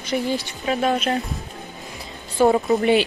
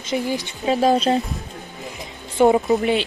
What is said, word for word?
есть в продаже. сорок рублей.